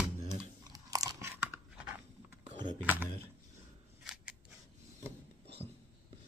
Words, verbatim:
karabinler, karabinler. Bakın